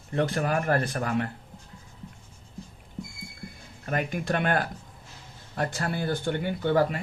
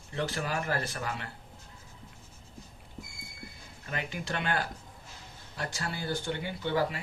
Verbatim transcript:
लोकसभा और राज्यसभा में। राइटिंग थोड़ा मैं अच्छा नहीं है दोस्तों, लेकिन कोई बात नहीं।